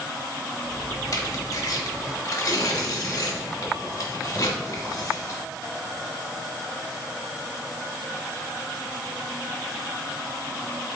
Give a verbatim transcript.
(no speech)